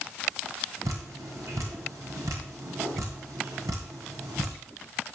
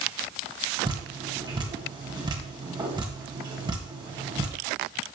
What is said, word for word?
(no speech)